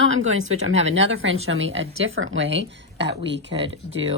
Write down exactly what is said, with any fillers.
Now I'm going to switch. I'm gonna have another friend show me a different way that we could do